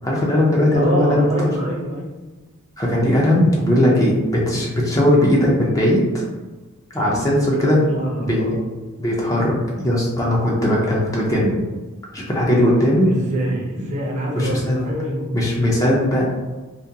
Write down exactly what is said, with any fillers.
عارف ان ادم دلوقتي اللي هو ادم الطائر. فكان في ادم بيقول لك ايه، بتش... بتشاور بايدك من بعيد على السنسور كده، يا نهار أبيض. بي... بيتحرك يا اسطى. انا كنت بتكلم كنت بتجنن. شوف الحاجه دي قدامي. ازاي ازاي انا عايز مش أجرب مصدق، الحاجة دي. مش مصدق.